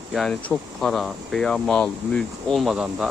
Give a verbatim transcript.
Yani çok para veya mal, mülk olmadan da